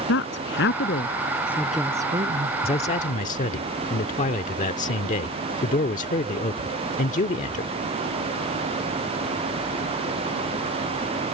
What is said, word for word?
That's capital, said Jasper. As I sat in my study, in the twilight of that same day, the door was hurriedly opened, and Judy entered.